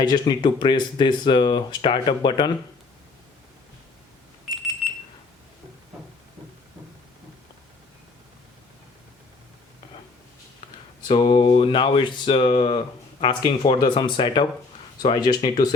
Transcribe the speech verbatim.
I just need to press this uh, startup button. So now it's uh, asking for the some setup. So I just need to